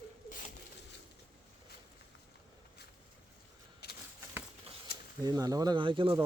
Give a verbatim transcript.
ഈ നല്ലപോലെ കായ്ക്കുന്നത്